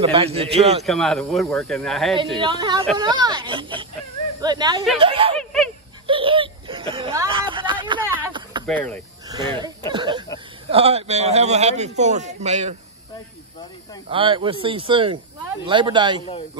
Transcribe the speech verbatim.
The back of the truck come out of the woodwork, and I had and to. And you don't have one on. But now you're, you're live without your mask. Barely, barely. All right, man. All right, have man, a happy fourth, Mayor. Thank you, buddy. Thank you. All right, we'll see you soon. Love Labor Day.